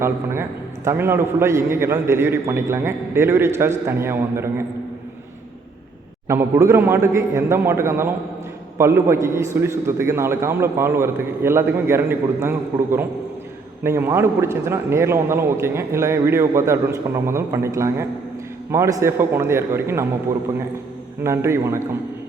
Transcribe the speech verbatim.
கால் பண்ணுங்கள். தமிழ்நாடு ஃபுல்லாக எங்கே கேட்டாலும் டெலிவரி பண்ணிக்கலாங்க. டெலிவரி சார்ஜ் தனியாக வந்துடுங்க. நம்ம கொடுக்குற மாட்டுக்கு எந்த மாட்டுக்காக இருந்தாலும் பல்லு பாக்கிக்கு, சுழி சுத்தத்துக்கு, நாலு காம்பில் பால் வரத்துக்கு எல்லாத்துக்குமே கேரண்டி கொடுத்து தாங்க கொடுக்குறோம். நீங்கள் மாடு பிடிச்சிருந்துச்சுன்னா நேரில் வந்தாலும் ஓகேங்க, இல்லை வீடியோவை பார்த்து அட்வான்ஸ் பண்ணுற மாதிரி இருந்தாலும் பண்ணிக்கலாங்க. மாடு சேஃபாக கொண்டு வந்து இறக்க வரைக்கும் நம்ம பொறுப்புங்க. நன்றி, வணக்கம்.